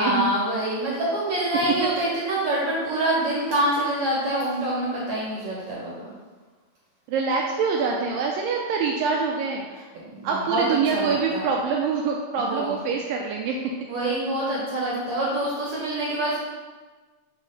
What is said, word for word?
हाँ वही, मतलब वो मिलना ही नहीं होता, इतना गड़बड़, पूरा दिन कहाँ चले जाता है ऑफ टॉक में पता ही नहीं चलता है बाबा। रिलैक्स भी हो जाते हैं वो, ऐसे नहीं लगता रिचार्ज हो गए हैं। अब पूरी बहुत दुनिया अच्छा कोई भी लगता है। प्रॉब्लम हो प्रॉब्लम को हाँ फेस कर लेंगे। वही बहुत अच्छा लगता है, और दोस्तों से मिलने के बाद